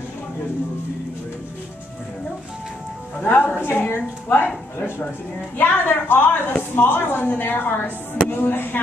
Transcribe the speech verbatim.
Are there sharks in here? What? Are there sharks in here? Yeah, there are. The smaller ones in there are smooth.